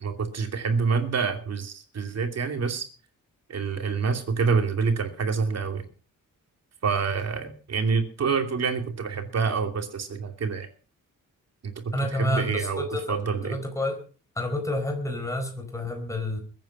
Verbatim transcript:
ما كنتش بحب مادة بز- بالذات يعني، بس ال- الماس وكده بالنسبة لي كان حاجة سهلة أوي. ف يعني تقدر تقول يعني كنت بحبها أو بستسهلها كده يعني. أنت كنت انا بتحب كمان، إيه بس أو كنت بتفضل كنت كنت إيه؟ كويس. انا كنت بحب الماس، كنت بحب